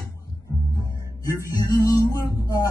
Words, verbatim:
If you were